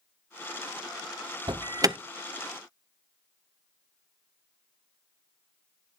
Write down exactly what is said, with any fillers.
(no speech)